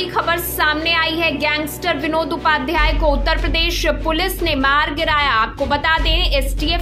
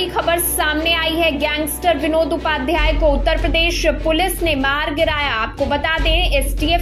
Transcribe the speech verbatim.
खबर सामने आई है। गैंगस्टर विनोद उपाध्याय को उत्तर प्रदेश पुलिस ने मार गिराया। आपको बता दें, एसटीएफ